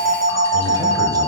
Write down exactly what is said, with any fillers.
On the temperate zone.